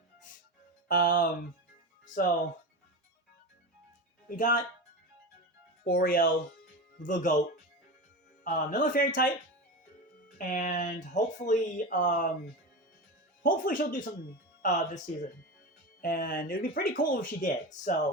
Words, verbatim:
Um, so we got Oreo, the GOAT, uh, military type, and hopefully, um, hopefully she'll do something uh, this season. And it would be pretty cool if she did. So.